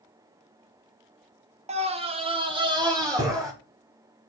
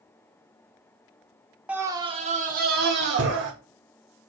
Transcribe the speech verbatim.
(no speech)